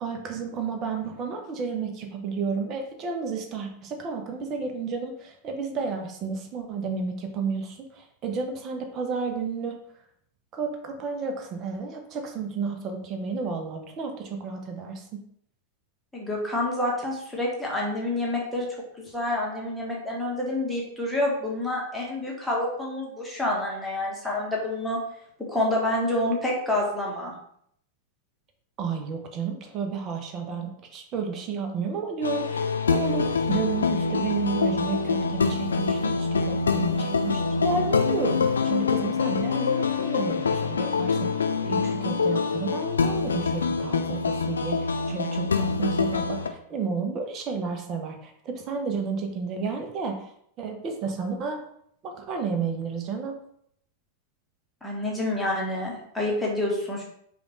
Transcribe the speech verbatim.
Ay kızım ama ben babana anca yemek yapabiliyorum. E, canınız isterse kalkın bize gelin canım. E, biz de yersiniz madem yemek yapamıyorsun. E canım sen de pazar gününü kap kapanacaksın eve. Yapacaksın bütün haftalık yemeğini. Vallahi bütün hafta çok rahat edersin. E, Gökhan zaten sürekli annemin yemekleri çok güzel, annemin yemeklerini özledim deyip duruyor. Bununla en büyük kavga konumuz bu şu an anne, yani sen de bunu bu konuda bence onu pek gazlama. Ay yok canım tövbe haşa ben hiç böyle bir şey yapmıyorum ama diyorum onun canını işte benim mercimek köftemi çekmiştir, işte köftemi çekmiştir. Yani diyorum şimdi kızım sen de hani yemeğini böyle güzel yaparsın. Bir üçlü köfte yapsana ben yiyorum şöyle bir taze fasulye, şöyle çok çok mesela bak benim oğlum böyle şeyler sever. Tabii sen de canın çekince gel ye. E, biz de sana makarna yemeye geliriz canım. Anneciğim yani ayıp ediyorsun.